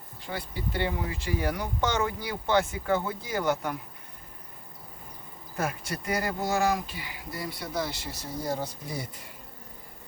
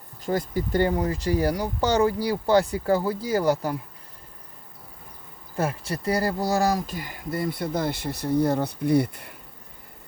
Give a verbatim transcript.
щось підтримуюче є. Ну, пару днів пасіка годіла там. Так, чотири було рамки. Дивимося далі, все, є розпліт.